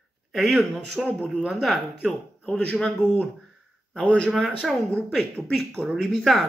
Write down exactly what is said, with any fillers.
E io non sono potuto andare perché io, una volta ci manco uno, una volta ci manca, siamo un gruppetto piccolo, limitato.